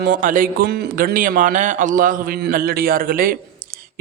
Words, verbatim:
அலைக்கும் கண்ணியமான அல்லாஹுவின் நல்லடியார்களே,